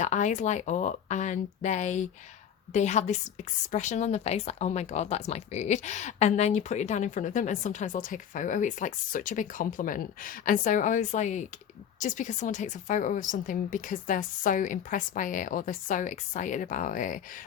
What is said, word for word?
their eyes light up and they they have this expression on the face like, oh my god, that's my food. And then you put it down in front of them and sometimes they'll take a photo. It's like such a big compliment. And so I was like, just because someone takes a photo of something because they're so impressed by it or they're so excited about it,